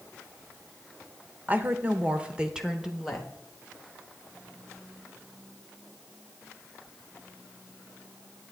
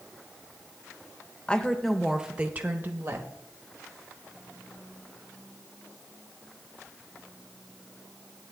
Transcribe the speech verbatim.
I heard no more, for they turned and left.